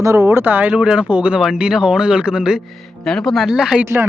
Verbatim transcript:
Road താഴിലൂടെയാണ് പോകുന്നത്. വണ്ടീൻ്റെ horn കേൾക്കുന്നുണ്ട്. ഞാനിപ്പോൾ നല്ല ഹൈറ്റിലാണ്.